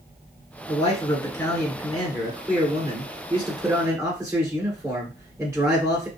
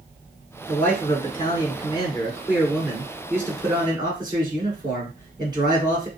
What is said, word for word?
The wife of a battalion commander, a queer woman, used to put on an officer's uniform and drive off